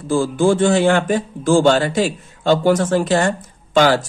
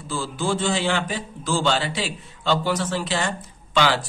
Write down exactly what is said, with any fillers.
दो, दो जो है यहाँ पे दो बार है, ठीक। अब कौन सा संख्या है, पांच,